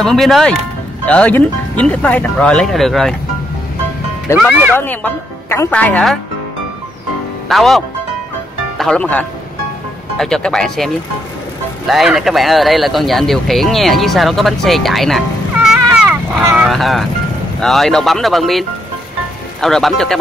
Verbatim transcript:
Bận Biên ơi, trời ơi, dính dính cái tay rồi, lấy ra được rồi. Đừng bấm cái đó nghe, bấm cắn tay hả? Đau không? Đau lắm hả? Đau cho các bạn xem với. Đây nè các bạn ơi, đây là con nhện điều khiển nha, dưới sau đó có bánh xe chạy nè. À, rồi đâu bấm đâu Bận Biên. Đâu rồi bấm cho các bạn.